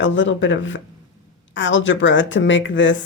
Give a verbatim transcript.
a little bit of algebra to make this